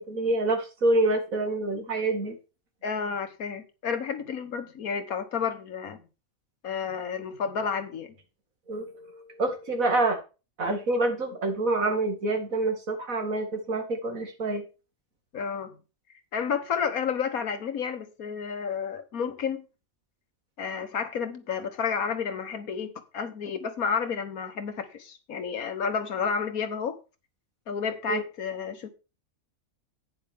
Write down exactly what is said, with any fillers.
اللي هي love story مثلًا والحاجات دي. آه عارفاها، أنا باحب تيلر برضه، يعني تعتبر آآ المفضلة عندي يعني. إمم. أختي بقى عارفين برضه ألبوم عمرو دياب ده من الصبح عمّالة تسمع فيه كل شوية. آه. أنا باتفرّج أغلب الوقت على أجنبي يعني، بس ممكن آآ ساعات كده ب باتفرّج على عربي لمّا أحب إيه، قصدي باسمع عربي لمّا أحب أفرفش، يعني النهارده مشغّلة عمرو دياب أهو، الأغنية إمم. بتاعة شوف